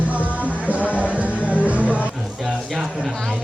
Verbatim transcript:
จะยากขนาดไหน